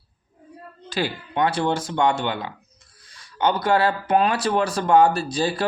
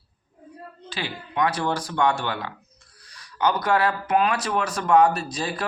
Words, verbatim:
ठीक, पाँच वर्ष बाद वाला। अब कह रहा है पाँच वर्ष बाद जैकब